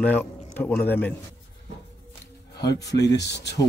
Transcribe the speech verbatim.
Now put one of them in. Hopefully this tool